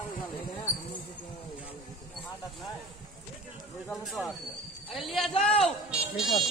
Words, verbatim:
लिया जाओ।